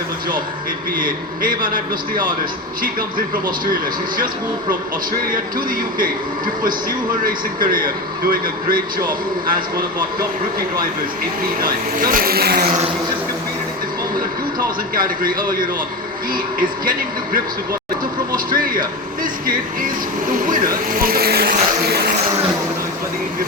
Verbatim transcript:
job in P A. Evan Agnostiadis, she comes in from Australia. She's just moved from Australia to the U K to pursue her racing career, doing a great job as one of our top rookie drivers in P nine. She just competed in the Formula two thousand category earlier on. He is getting to grips with what he took from Australia. This kid is the winner of the organized by the Indian